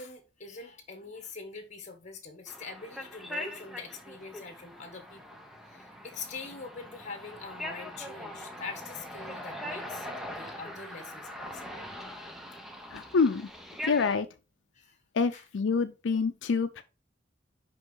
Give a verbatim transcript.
isn't any single piece of wisdom, it's the ability to learn from the experience and from other people. It's staying open to having our mind change. That's the skill that makes the other lessons possible. Hmm, you're right. If you'd been too